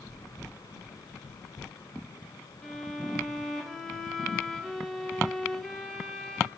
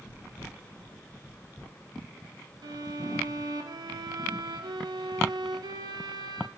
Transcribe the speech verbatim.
(no speech)